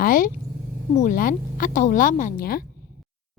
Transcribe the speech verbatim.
tanggal, bulan, atau lamanya,